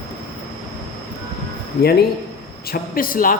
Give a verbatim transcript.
यानी छब्बीस लाख